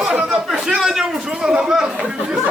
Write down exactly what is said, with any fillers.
Можна напиши на ньому, що вона наверх.